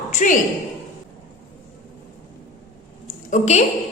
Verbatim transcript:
tree. Okay.